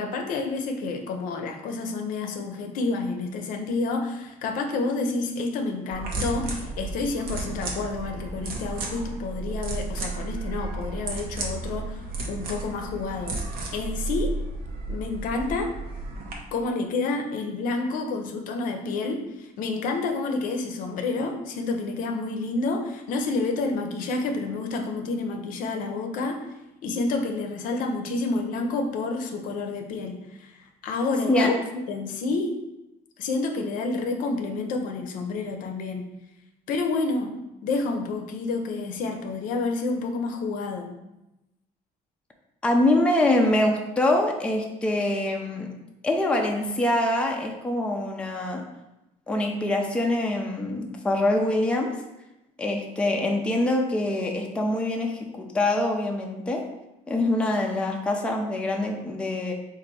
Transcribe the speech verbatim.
Aparte hay veces que como las cosas son medio subjetivas en este sentido, capaz que vos decís, esto me encantó, estoy cien por ciento de acuerdo igual que con este outfit podría haber, o sea, con este no, podría haber hecho otro un poco más jugado. En sí, me encanta cómo le queda el blanco con su tono de piel, me encanta cómo le queda ese sombrero, siento que le queda muy lindo, no se le ve todo el maquillaje, pero me gusta cómo tiene maquillada la boca, y siento que le resalta muchísimo el blanco por su color de piel. Ahora, sí. El outfit en sí, siento que le da el re complemento con el sombrero también. Pero bueno, deja un poquito que desear, podría haber sido un poco más jugado. A mí me, me gustó, este, es de Balenciaga, es como una, una inspiración en Pharrell Williams. Este, entiendo que está muy bien ejecutado, obviamente. Es una de las casas de grandes de